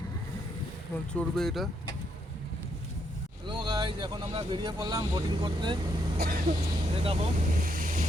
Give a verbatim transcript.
এখন চড়বে এটা। হ্যালো গাইজ, এখন আমরা বেরিয়ে পড়লাম বোটিং করতে। দেখো